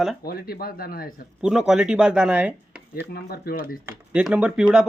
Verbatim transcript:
Quality बाज दाना आहे सर, पूर्ण क्वालिटी बाज दाना आहे. एक नंबर पिवळा दिसते, एक नंबर पिवळा